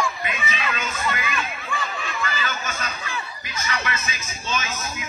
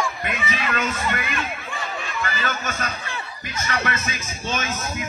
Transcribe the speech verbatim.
Beijing Roseville. Kanino po sa pitch number six, boys.